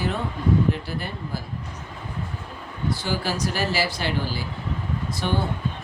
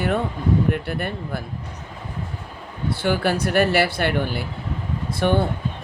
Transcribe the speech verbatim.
zero greater than one. So consider left side only. So